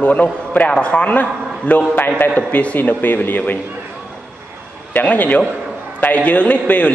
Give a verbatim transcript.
luôn đâu bè là hòn á lột tay tay tập pê xê nờ pê về liền mình chẳng có gì nhớ tay dương đấy pê